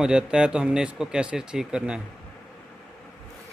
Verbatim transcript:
हो जाता है तो हमने इसको कैसे ठीक करना है।